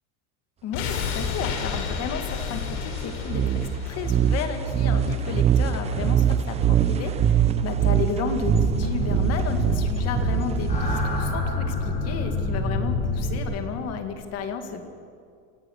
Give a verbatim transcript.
Oui, tout à fait, à faire vraiment certains critiques qui écrivent des textes très ouverts et qui invitent le lecteur à vraiment se faire sa propre idée. Bah, tu as l'exemple de Didier Huberman hein, qui suggère vraiment des pistes sans tout expliquer et ce qui va vraiment pousser vraiment à une expérience